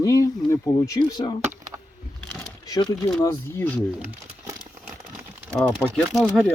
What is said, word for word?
Ні, не вийшло. Що тоді у нас з їжею? А пакет у нас горять.